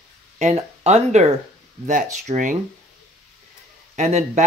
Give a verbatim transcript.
and under that string, and then back